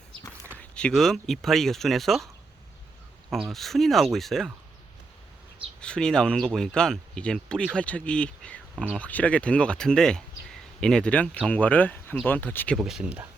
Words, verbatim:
지금 이파리 겹순에서 어, 순이 나오고 있어요. 순이 나오는 거 보니까 이젠 뿌리 활착이 어, 확실하게 된 것 같은데, 얘네들은 경과를 한번 더 지켜보겠습니다.